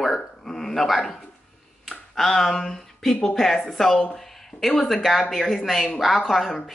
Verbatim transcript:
work. Nobody. Um, people passing. So it was a guy there. His name, I'll call him